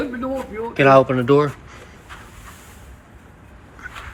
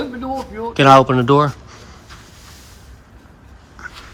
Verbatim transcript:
Can I open the door?